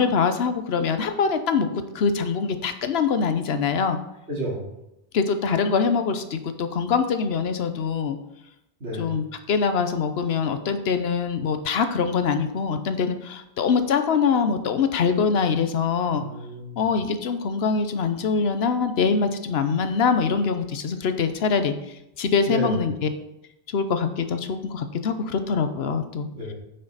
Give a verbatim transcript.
봐서 하고 그러면 한 번에 딱 먹고 그 장 본 게 다 끝난 건 아니잖아요. 그죠. 계속 다른 걸 해 먹을 수도 있고 또 건강적인 면에서도 네. 좀 밖에 나가서 먹으면 어떤 때는 뭐 다 그런 건 아니고 어떤 때는 너무 짜거나 뭐 너무 달거나 이래서 음. '어 이게 좀 건강에 좀 안 좋으려나? 내 입맛에 좀 안 맞나?' 뭐 이런 경우도 있어서 그럴 땐 차라리 집에서 해 먹는 네. 게 좋을 것 같기도 좋은 것 같기도 하고 그렇더라고요 또. 네.